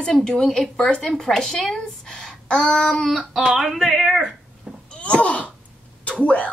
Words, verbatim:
I'm doing a first impressions um on there. Oh, twelve.